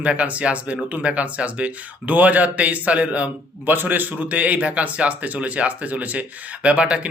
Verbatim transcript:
Vacancy আসবে, নতুন vacancy আসবে। দু হাজার তেইশ সালের বছরের শুরুতে এই ভ্যাকান্সি আসতে চলেছে আসতে চলেছে ব্যাপারটা